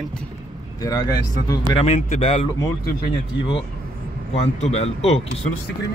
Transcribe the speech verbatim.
Raga, è stato veramente bello, molto impegnativo. Quanto bello. Oh, chi sono sti criminali?